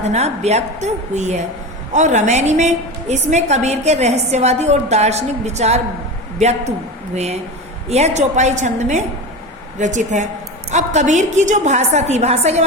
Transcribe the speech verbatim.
साधना व्यक्त हुई है। और रामायणी में इसमें कबीर के रहस्यवादी और दार्शनिक विचार व्यक्त हुए हैं। यह चौपाई छंद में रचित है। अब कबीर की जो भाषा थी, भाषा के